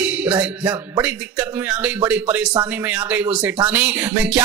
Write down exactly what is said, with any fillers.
बड़ी दिक्कत में आ गई, बड़ी परेशानी में आ गई वो सेठानी। मैं क्या